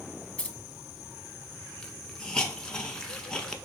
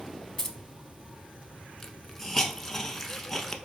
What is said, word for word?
(no speech)